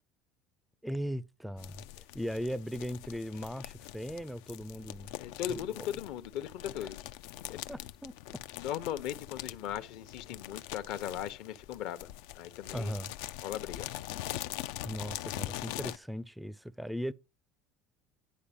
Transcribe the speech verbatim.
Eita. E aí é briga entre macho e fêmea ou todo mundo? É, todo mundo com todo mundo, todos contra todos. É, normalmente quando os machos insistem muito pra acasalar, as fêmeas ficam bravas. Aí também Aham. rola briga. Nossa, cara, que interessante isso, cara. E é